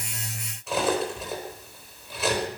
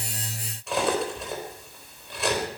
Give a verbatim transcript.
(no speech)